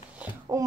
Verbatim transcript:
uma